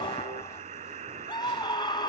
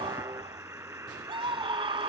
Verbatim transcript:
(no speech)